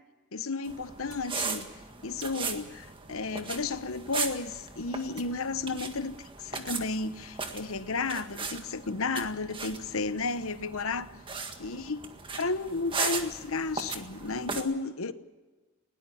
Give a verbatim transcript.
isso não é importante, isso é, vou deixar para depois. E, e o relacionamento ele tem que ser também é, regrado, ele tem que ser cuidado, ele tem que ser, né, revigorado, e para não ter desgaste, né? Então eu,